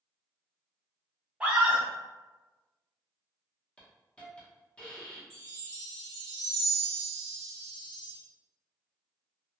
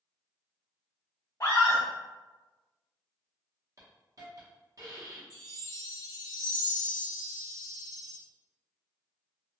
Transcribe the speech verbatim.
(no speech)